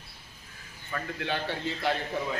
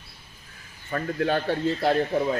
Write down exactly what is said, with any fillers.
Fund दिलाकर ये कार्य करवाए।